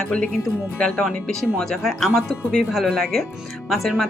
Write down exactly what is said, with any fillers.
করলে কিন্তু মুগ ডালটা অনেক বেশি মজা হয়। আমার তো খুবই ভালো লাগে। মাছের মাথা